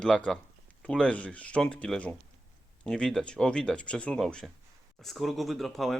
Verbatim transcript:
Laka. Tu leży, szczątki leżą. Nie widać. O, widać, przesunął się. Skoro go wydrapałem,